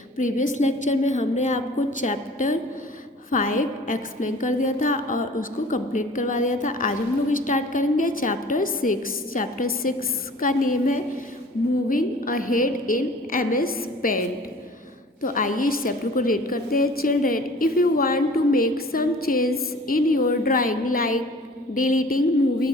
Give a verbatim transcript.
Previous lecture में हमने आपको चैप्टर फाइव एक्सप्लेन कर दिया था और उसको कंप्लीट करवा दिया था। आज हम लोग स्टार्ट करेंगे चैप्टर सिक्स। चैप्टर सिक्स का नेम है moving ahead in M S paint. तो आइए इस चैप्टर को रीड करते हैं। Children, if you want to make some change in your drawing like deleting, moving